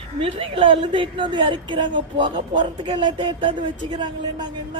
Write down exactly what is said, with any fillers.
மிருகங்களை அழுதுட்டு வந்து இறக்கிறாங்க. போக போறதுக்கு எல்லாத்தையும் எடுத்தாந்து வச்சுக்கிறாங்களே. நாங்க என்ன